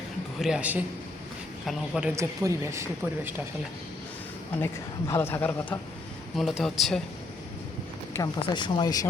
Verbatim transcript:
ঘুরে আসি, কারণ উপরের যে পরিবেশ সেই পরিবেশটা আসলে অনেক ভালো থাকার কথা। মূলত হচ্ছে ক্যাম্পাসের সময়